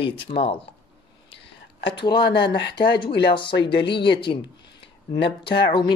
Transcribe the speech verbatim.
إتمال. أترانا نحتاج إلى صيدلية نبتاع منها